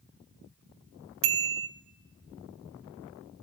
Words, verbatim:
(no speech)